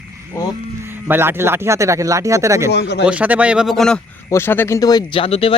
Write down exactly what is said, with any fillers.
ও ভাই লাঠি লাঠি হাতে রাখেন, লাঠি হাতে রাখেন। ওর সাথে ভাই এভাবে কোনো, ওর সাথে কিন্তু ওই জাদুতে ভাই